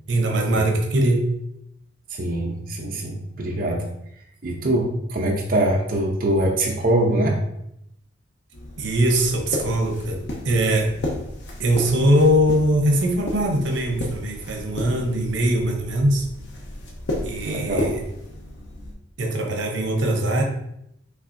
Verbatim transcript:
ainda mais uma área que tu queria. Sim, sim, sim. Obrigado. E tu, como é que tá? Tu, tu é psicólogo, né? Isso, sou psicólogo, cara. É, eu sou recém-formado também, também faz um ano e meio mais ou menos. Legal. E eu trabalhava em outras áreas,